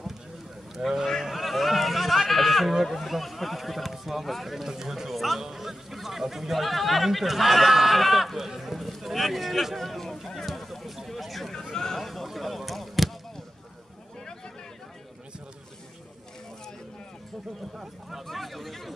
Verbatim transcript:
A že jsem jako tam špatičku tak poslal, tak to a to udělají to minter.